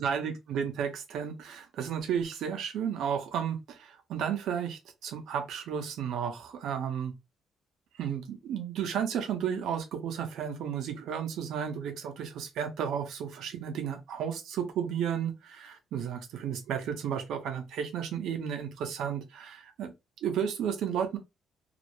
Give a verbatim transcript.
beteiligten den Texten. Das ist natürlich sehr schön auch. Ähm, und dann vielleicht zum Abschluss noch, ähm, hm, du scheinst ja schon durchaus großer Fan von Musik hören zu sein. Du legst auch durchaus Wert darauf, so verschiedene Dinge auszuprobieren. Du sagst, du findest Metal zum Beispiel auf einer technischen Ebene interessant. Äh, würdest du das den Leuten